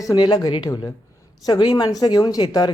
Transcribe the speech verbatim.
सुनेला घरी ठेवलं. सगळी माणसं घेऊन शेतावर